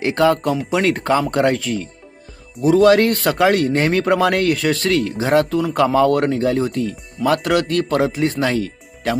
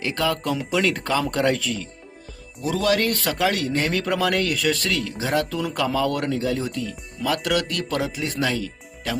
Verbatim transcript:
एका कंपनीत काम करायची. गुरुवारी सकाळी नेहमीप्रमाणे यशश्री घरातून कामावर निघाली होती, मात्र ती परतलीच नाही.